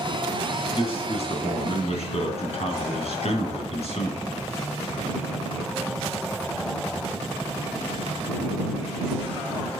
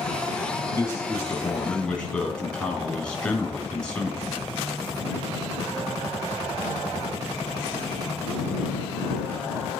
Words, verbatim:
This is the form in which the cacao is generally consumed.